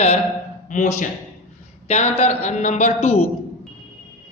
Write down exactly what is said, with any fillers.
Motion. त्यानंतर number two